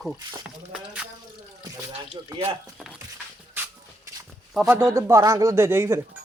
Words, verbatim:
ਦੇਖੋ ਪਾਪਾ ਦੁੱਧ ਬਾਰਾਂ ਕਿਲੋ ਦੇ ਦੇਗੀ ਫਿਰ